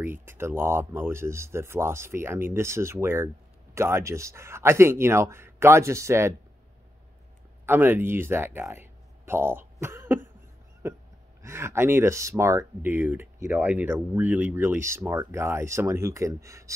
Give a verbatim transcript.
Greek, the law of Moses, the philosophy. I mean, this is where God just, I think, you know, God just said, I'm going to use that guy, Paul. I need a smart dude. You know, I need a really, really smart guy. Someone who can